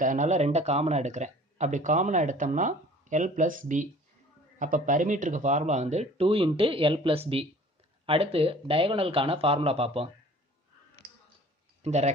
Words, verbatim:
அதனால் ரெண்டை காமனாக எடுக்கிறேன். அப்படி காமனாக எடுத்தோம்னா எல் ப்ளஸ் பி. அப்போ பெரிமீட்டருக்கு ஃபார்முலா வந்து two into L plus B. அடுத்து டயகோனலுக்கான ஃபார்முலா பார்ப்போம். இந்த